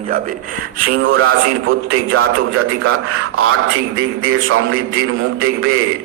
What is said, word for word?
যাবে। সিংহ রাশির প্রত্যেক জাতক জাতিকা আর্থিক দিক দিয়ে সমৃদ্ধির মুখ দেখবে।